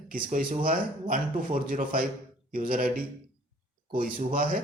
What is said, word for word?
किसको इशू हुआ है, one two four zero five user ID को इशू हुआ है